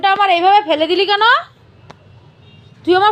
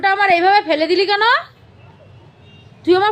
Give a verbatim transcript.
আমার এইভাবে ফেলে দিলি কেন? তুই আমার